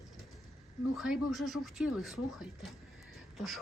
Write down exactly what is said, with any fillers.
Ну, хай би вже жовтіли, слухайте. Тож